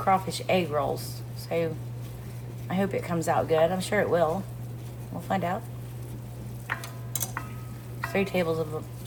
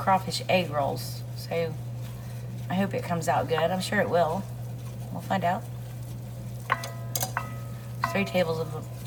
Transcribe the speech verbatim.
crawfish egg rolls. So I hope it comes out good. I'm sure it will. We'll find out. Three tables of